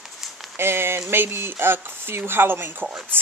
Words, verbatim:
and maybe a few Halloween cards.